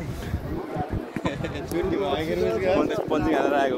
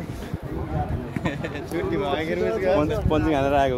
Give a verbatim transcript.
स्पन्जी खाएर आएको